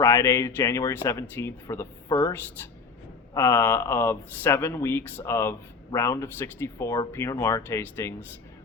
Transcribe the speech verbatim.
Friday, January seventeenth, for the first uh, of seven weeks of round of sixty-four Pinot Noir tastings.